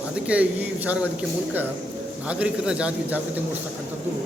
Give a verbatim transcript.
ಅದಕ್ಕೆ ಈ ವಿಚಾರವಾದಿಕೆ ಮೂಲಕ ನಾಗರಿಕರ ಜಾತಿ ಜಾಗೃತಿ ಮೂಡಿಸ್ತಕ್ಕಂಥದ್ದು